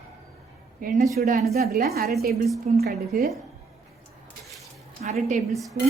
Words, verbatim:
எண்ணெய் சூடானது அதில் அரை டேபிள் ஸ்பூன் கடுகு, அரை டேபிள் ஸ்பூன்